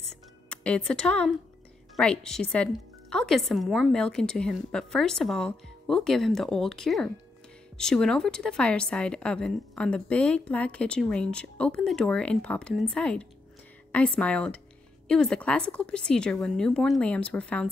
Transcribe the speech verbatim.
It's a Tom. Right, she said. I'll get some warm milk into him, but first of all, we'll give him the old cure. She went over to the fireside oven on the big black kitchen range, opened the door, and popped him inside. I smiled. It was the classical procedure when newborn lambs were found